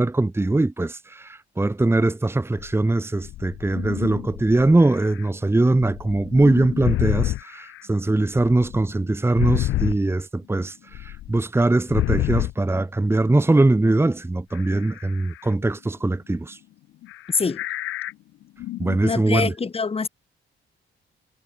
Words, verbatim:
contigo y pues poder tener estas reflexiones este, que desde lo cotidiano eh, nos ayudan a, como muy bien planteas, sensibilizarnos, concientizarnos y este, pues buscar estrategias para cambiar no solo en lo individual, sino también en contextos colectivos. Sí. Buenísimo. No te quito más